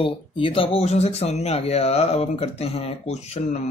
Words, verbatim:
तो ये तो आपको क्वेश्चन सिक्स समझ में आ गया। अब हम करते हैं क्वेश्चन नंबर